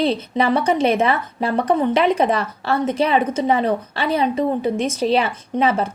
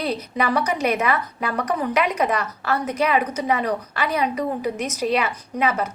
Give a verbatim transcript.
నమ్మకం లేదా? నమ్మకం ఉండాలి కదా, అందుకే అడుగుతున్నాను అని అంటూ ఉంటుంది శ్రేయ. నా భర్త